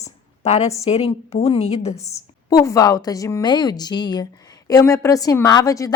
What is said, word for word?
para serem punidas. Por volta de meio-dia, eu me aproximava de